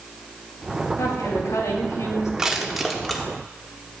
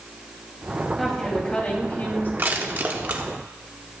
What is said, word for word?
After the cutting, fumes the cheese.